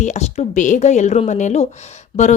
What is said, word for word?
ಅಷ್ಟು ಬೇಗ ಎಲ್ಲರ ಮನೆಯಲ್ಲೂ ಬರೋ